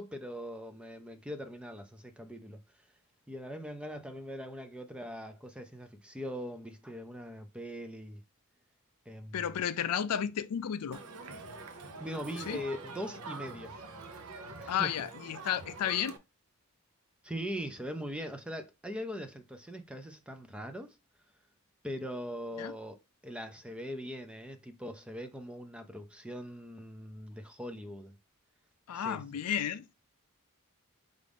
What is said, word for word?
pero me, me quiero terminarlas, son seis capítulos. Y a la vez me dan ganas también de ver alguna que otra cosa de ciencia ficción, viste, alguna peli. Pero, Em, pero Eternauta, ¿viste un capítulo? no, vi ¿Sí? eh, dos y medio. Ah, ya. ¿Y está, está bien? Sí, se ve muy bien. O sea, la- hay algo de las actuaciones que a veces están raros, ¿Ya? pero la se ve bien, ¿eh? Tipo, se ve como una producción de Hollywood. Sí, Ah, sí. bien.